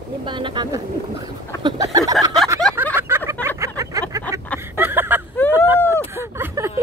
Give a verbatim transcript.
Di ba nakaka...